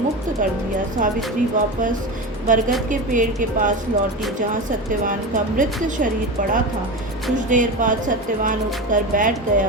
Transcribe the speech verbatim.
मुक्त कर दिया। सावित्री वापस बरगद के पेड़ के पास लौटी जहाँ सत्यवान का मृत शरीर पड़ा था। कुछ देर बाद सत्यवान उठकर बैठ गया